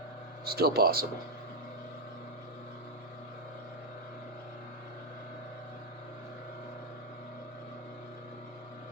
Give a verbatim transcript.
Still possible.